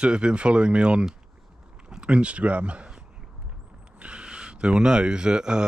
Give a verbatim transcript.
that have been following me on Instagram, they will know that uh,